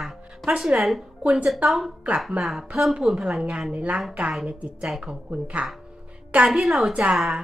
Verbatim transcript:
เพราะฉะนั้นคุณจะต้องกลับมาเพิ่มพูนพลังงานในร่างกายในจิตใจของคุณค่ะการที่เราจะ